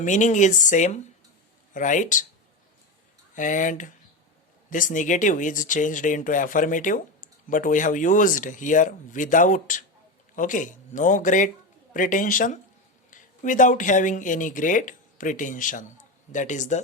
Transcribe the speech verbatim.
meaning is same, right? And this negative is changed into affirmative, but we have used here without. Okay, no great pretension, without having any great pretension. That is the